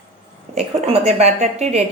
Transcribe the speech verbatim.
দেখুন আমাদের বাটারটি রেডি।